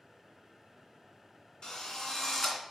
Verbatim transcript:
(no speech)